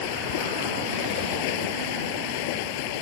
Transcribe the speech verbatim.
(no speech)